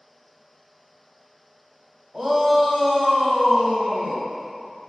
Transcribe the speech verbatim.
Oh!